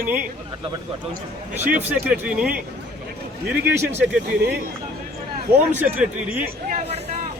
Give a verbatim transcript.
chief సెక్రటరీని, irrigation సెక్రటరీని, home సెక్రటరీని